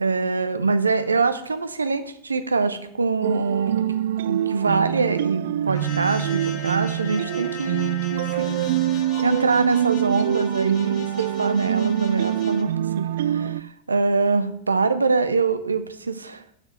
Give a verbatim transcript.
É, mas é, eu acho que é uma excelente dica. Eu acho que com o que, o que vale é em podcast, em podcast, a gente tem que entrar nessas ondas aí, surfar nelas da melhor forma possível. Ah, Bárbara, eu, eu preciso